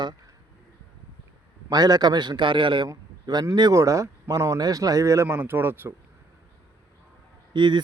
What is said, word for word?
మహిళా కమిషన్ కార్యాలయం ఇవన్నీ కూడా మనం నేషనల్ హైవేలో మనం చూడవచ్చు. ఇది